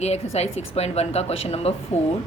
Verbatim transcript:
exercise six point one का question number four,